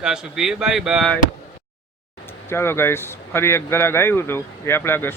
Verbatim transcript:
ત્યાં સુધી bye bye. ચાલો ગાઈસ, ફરી એક ગ્રાહક આવ્યું હતું એ આપણે આગળ